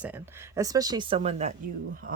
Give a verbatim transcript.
in, especially someone that you